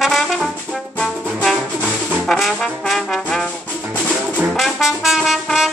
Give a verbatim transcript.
(no speech)